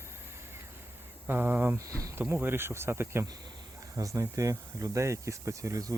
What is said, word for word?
Тому вирішив все-таки знайти людей, які спеціалізуються